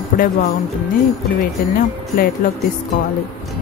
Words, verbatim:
అప్పుడే బాగుంటుంది. ఇప్పుడు వీటిని ఒక ప్లేట్లోకి తీసుకోవాలి.